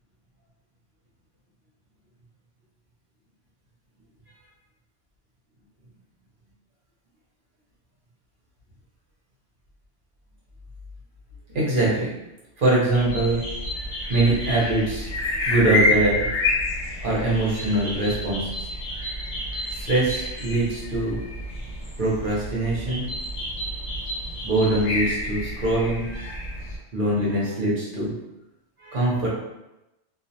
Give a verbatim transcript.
Exactly. For example, many habits, good or bad, are emotional responses. Stress leads to procrastination, boredom leads to scrolling, loneliness leads to comfort.